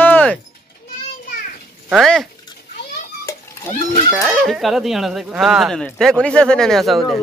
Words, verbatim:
ਓਏ हैं ठीक कर दिया ना से कुछ नहीं से ने ते कोनी से ने ने आसा